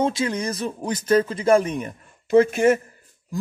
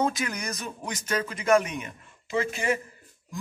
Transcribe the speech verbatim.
utilizo o esterco de galinha, porque